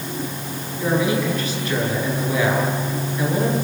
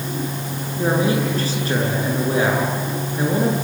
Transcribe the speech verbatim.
You are really interested in the well. I want to